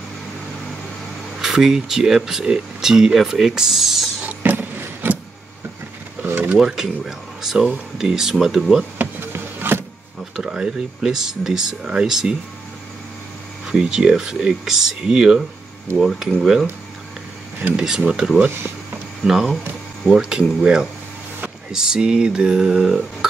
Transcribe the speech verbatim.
V G F X uh, working well. So this motherboard, after I replace this I C, V G F X here working well, and this motherboard now working well. I see the